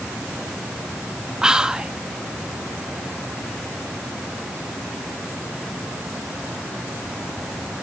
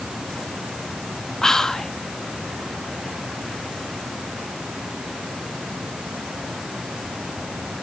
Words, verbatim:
I